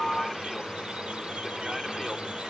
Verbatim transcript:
Guy to field. Get the guy to field.